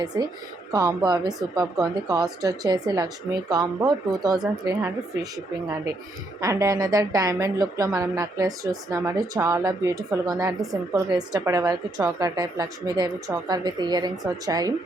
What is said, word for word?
వచ్చేసి కాంబో అవి సూపర్గా ఉంది. కాస్ట్ వచ్చేసి Lakshmi combo two thousand three hundred free shipping అండి. అండ్ అనదర్ డైమండ్ లుక్లో మనం నెక్లెస్ చూస్తున్నామండి. చాలా బ్యూటిఫుల్గా ఉంది. అంటే సింపుల్గా ఇష్టపడే వరకు choker type Lakshmidevi choker with ear rings వచ్చాయి.